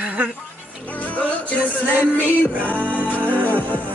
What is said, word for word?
Just let me ride.